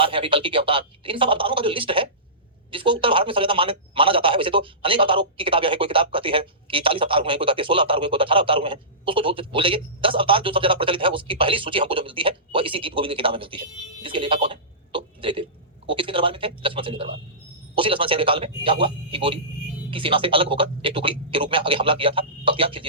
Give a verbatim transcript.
है, अभी कल्कि के अवतार, इन सब अवतारों का जो लिस्ट है जिसको उत्तर भारत में सबसे ज्यादा माने माना जाता है, वैसे तो अनेक अवतारों की किताबें हैं, कोई किताब कहती है कि चालीस अवतार हुए हैं, कोई कहती है सोलह अवतार हुए, कोई अठारह अवतार हुए हैं, उसको भूल जाइए। दस अवतार जो सबसे ज्यादा प्रचलित है उसकी पहली सूची हमको जो मिलती है वह इसी गीत गोविंद की किताब में मिलती है, जिसके लेखक कौन है तो जयदेव। वो किसके दरबार में थे? लक्ष्मण सेन के दरबार। उसी लक्ष्मण सेन के काल में क्या हुआ कि गोरी की सेना से अलग होकर एक टुकड़ी के रूप में आगे हमला किया था बख्तियार खिलजी